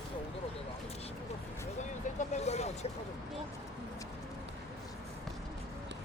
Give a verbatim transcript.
오더라도 내가 안 시켜봤어. 여성이는 생선맨 기다리면 책 가져.